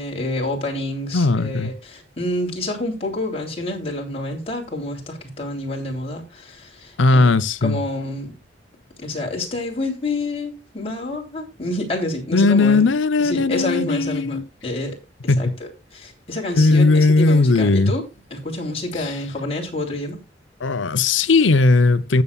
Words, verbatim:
eh, openings, Ah, ok. eh, mm, quizás un poco canciones de los noventa como estas que estaban igual de moda, Ah, eh, sí. como, o sea, Stay with me, Mao, algo así, no sé Na, cómo na, es. na, na, Sí, na, esa na, misma, esa misma, na. eh, exacto. Esa canción, ese tipo de música. ¿Y Sí. tú? ¿Escuchas música en japonés u otro idioma? Ah, sí, eh, tengo